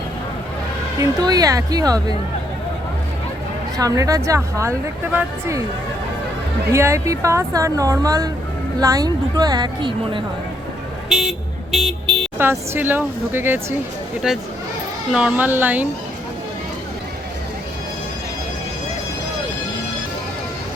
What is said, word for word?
কিন্তু ওই একই হবে। সামনেটার যা হাল দেখতে পাচ্ছি, ভিআইপি পাস আর নর্মাল লাইন দুটো একই মনে হয়। পাস ছিল, ঢুকে গেছি, এটা নর্মাল লাইন।